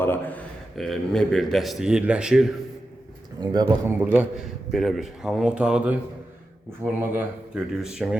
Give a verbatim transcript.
mebel dəsti yerləşir. Və baxın burada belə bir hamam otağıdır. Bu formada gördüyünüz kimi